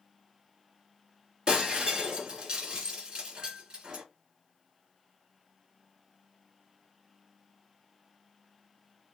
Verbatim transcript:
(no speech)